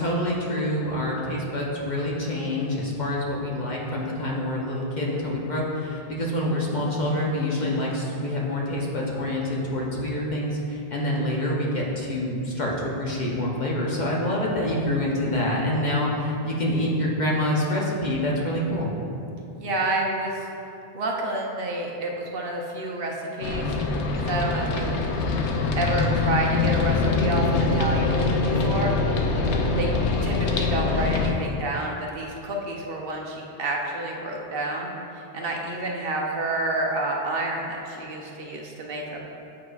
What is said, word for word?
Totally true. Our taste buds really change as far as what we like from the time we're a little kid until we grow. Because when we're small children, we usually like, we have more taste buds oriented towards sweeter things. And then later we get to start to appreciate more flavor. So I love it that you grew into that. And now you can eat your grandma's recipe. That's really cool. Yeah, I was, luckily it was one of the few recipes that I don't know if you've ever tried to get a recipe off of Italian before. They typically don't write anything down, but these cookies were ones she actually wrote down. And I even have her uh, iron that she used to use to make them.